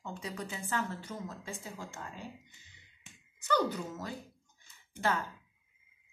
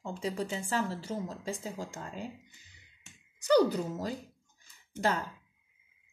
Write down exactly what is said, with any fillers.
opt de bâte înseamnă drumuri peste hotare sau drumuri, dar